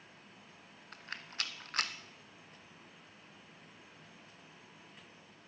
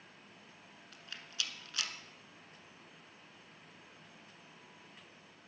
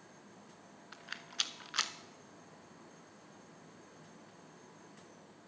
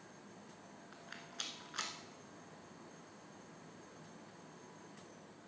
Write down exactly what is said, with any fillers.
(no speech)